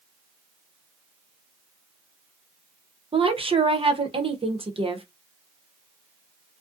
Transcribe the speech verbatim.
Well, I'm sure I haven't anything to give.